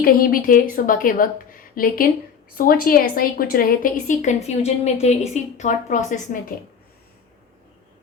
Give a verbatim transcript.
कहीं भी थे सुबह के वक्त, लेकिन सोच ये ऐसा ही कुछ रहे थे, इसी कन्फ्यूजन में थे, इसी थॉट प्रोसेस में थे।